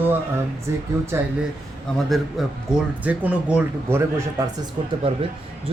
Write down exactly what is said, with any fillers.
তো যে কেউ চাইলে আমাদের গোল্ড যে কোনো গোল্ড ঘরে বসে পারচেস করতে পারবে।